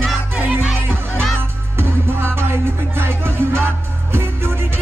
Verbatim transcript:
รักจะยังไงรักมึงพาไปหรือเป็นใจก็คือรักคิดดูดี